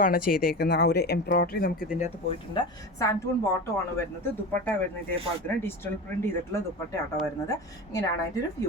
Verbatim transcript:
ആണ് ചെയ്തേക്കുന്നത്. ആ ഒരു എംബ്രോയിഡറി നമുക്ക് ഇതിൻ്റെ അകത്ത് പോയിട്ടുണ്ട്. സാൻറ്റൂൺ ബോട്ടം ആണ് വരുന്നത്. ദുപ്പട്ട വരുന്നത് ഇതേപോലെ തന്നെ ഡിജിറ്റൽ പ്രിന്റ് ചെയ്തിട്ടുള്ള ദുപ്പട്ട ആട്ടോ വരുന്നത്. ഇങ്ങനെയാണ് അതിൻ്റെ ഒരു വ്യൂ.